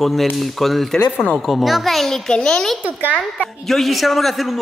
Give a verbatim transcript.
¿Con el, con el teléfono o cómo? No, con el ukelele y tú cantas. Yo y Gisela vamos a hacer un